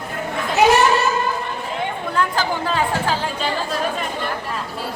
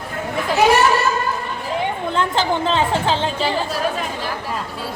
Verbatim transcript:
मुलांचा गोंधळ असा चालला, ज्यांना गरज आहे ना